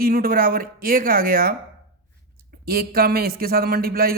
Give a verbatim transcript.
unit बराबर एक आ गया, एक का मैं इसके साथ मल्टीप्लाई